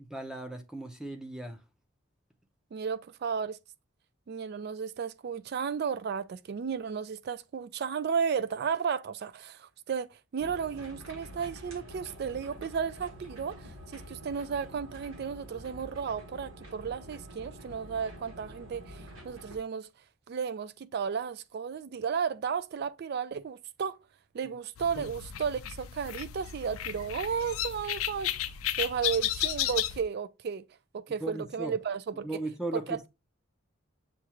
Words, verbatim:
Palabras como sería. Miñero, por favor, es que Miñero no se está escuchando, rata. Es que Miñero no se está escuchando de verdad, rata. O sea, usted, Miñero, lo bien, usted me está diciendo que usted le dio pesar esa tiro. Si es que usted no sabe cuánta gente nosotros hemos robado por aquí, por las esquinas, usted no sabe cuánta gente nosotros hemos, le hemos quitado las cosas. Diga la verdad, a usted la piroa le gustó. Le gustó, le gustó, le hizo caritas y al piro. ¡Ay, ay, ay! ¿Qué fue el chimbo? ¿Qué? ¿O qué? ¿O qué fue lo que me le Gonzo, pasó? Porque, Gonzo, lo porque que,